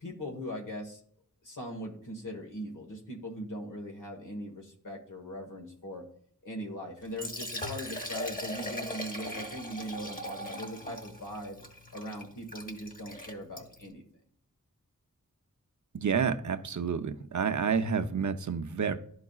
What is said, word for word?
people who I guess some would consider evil, just people who don't really have any respect or reverence for any life. And there was just, it's hard to describe it, but you do, I think you may know what I'm talking about. There's a type of vibe around people who just don't care about anything. Yeah, absolutely. I, I have met some very